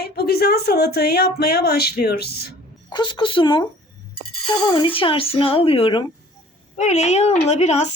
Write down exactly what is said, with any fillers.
Bu güzel salatayı yapmaya başlıyoruz. Kuskusumu tavamın içerisine alıyorum. Böyle yağımla biraz